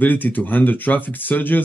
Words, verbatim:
ability to handle traffic surges